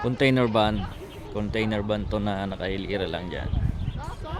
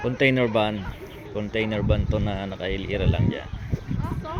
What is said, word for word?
Container van. Container van to na nakailira lang dyan.